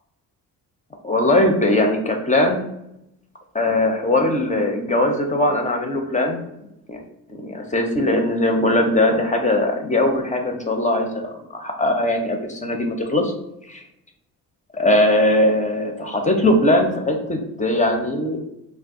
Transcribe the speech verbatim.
والله ب- يعني كبلان، آه، حوار الجواز ده طبعا انا عامل له بلان يعني اساسي، لان زي ما بقول لك ده دي حاجه، دي اول حاجه ان شاء الله عايز احققها يعني قبل السنه دي ما تخلص. آه، فحطيت له بلان في حته يعني